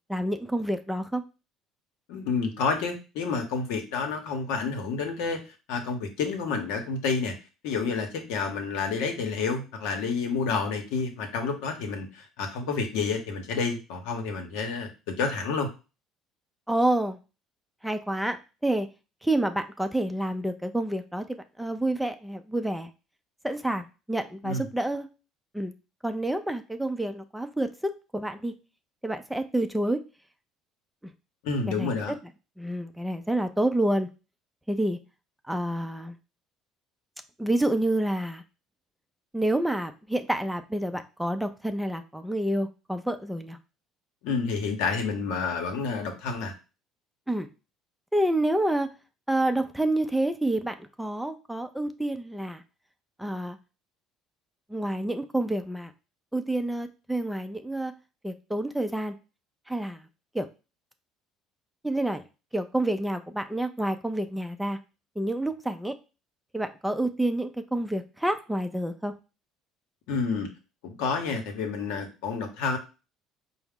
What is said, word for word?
làm những công việc đó không? Ừm, có chứ, nếu mà công việc đó nó không có ảnh hưởng đến cái, a, công việc chính của mình ở công ty nè. Ví dụ như là sếp nhờ mình là đi lấy tài liệu hoặc là đi mua đồ này kia, mà trong lúc đó thì mình, à, không có việc gì á thì mình sẽ đi, còn không thì mình sẽ từ chối thẳng luôn. Ồ, hay quá! Thế khi mà bạn có thể làm được cái công việc đó thì bạn, ờ, vui vẻ vui vẻ, sẵn sàng nhận và giúp Ừm. đỡ. Ừm, còn nếu mà cái công việc nó quá vượt sức của bạn đi, thì bạn sẽ từ chối. Ừm, Ừm, cái đúng rồi này đó. rất là ừm, cái này rất là tốt luôn. Thế thì, ờ, ví dụ như là nếu mà hiện tại là bây giờ bạn có độc thân hay là có người yêu, có vợ rồi nhỉ? Ừm, thì hiện tại thì mình mà vẫn, à, độc thân à. Ừm. Thế thì nếu mà, ờ, độc thân như thế thì bạn có có ưu tiên là, ờ, ngoài những công việc mà ưu tiên, ơ, thuê ngoài những, ơ, việc tốn thời gian hay là, kiểu như thế nào nhỉ? Kiểu, công việc nhà của bạn nhá, ngoài công việc nhà ra thì những lúc rảnh ấy, thì bạn có ưu tiên những cái công việc khác ngoài giờ không? Ừm, cũng có nha, tại vì mình, à, còn độc thân.